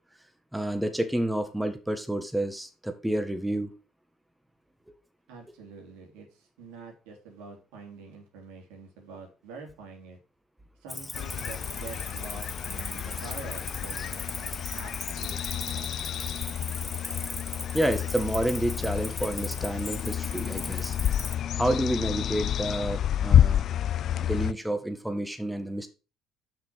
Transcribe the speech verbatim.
Uh, the checking of multiple sources, the peer review. Absolutely. It's not just about finding information, it's about verifying it. Something that gets lost in the chaos is absolute Yeah, it's the modern day challenge for understanding history, I guess. How do we navigate the uh, deluge of information and the mis-